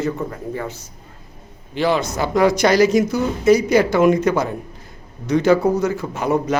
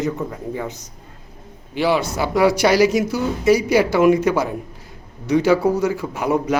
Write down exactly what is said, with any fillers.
যোগ করবেন viewers viewers আপনারা চাইলে কিন্তু এই পেয়ারটাও নিতে পারেন। দুইটা কবুতরই খুব ভালো ব্ল্যাক